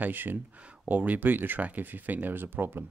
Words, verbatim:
or reboot the track if you think there is a problem.